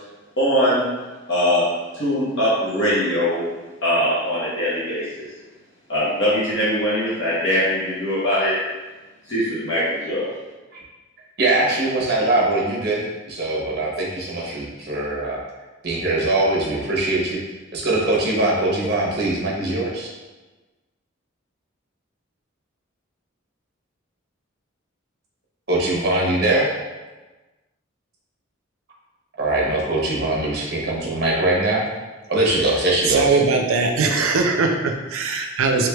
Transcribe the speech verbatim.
on uh, Tune Up Radio uh, on a daily basis. Uh, love each and every one of you. I dare you to do about it. Cease with Mike George. Yeah, actually, it was not loud, but you did. So uh, thank you so much for, for uh, being here as always. We appreciate you. Let's go to Coach Yvonne. Coach Yvonne, please. Mike is yours. Coach Yvonne, you there? All right, no Coach Yvonne. Maybe she can't come to the mic right now. Oh, there she goes. There she goes. Sorry about that. I was